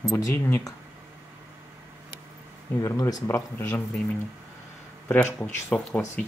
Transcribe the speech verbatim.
будильник. И вернулись обратно в режим времени. Пряжку часов классических.